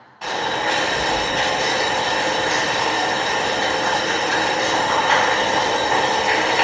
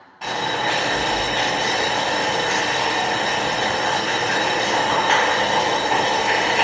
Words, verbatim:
(no speech)